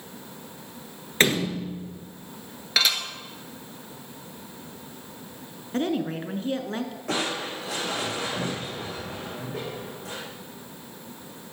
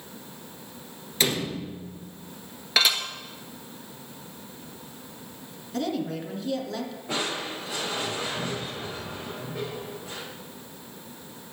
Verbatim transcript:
At any rate, when he at length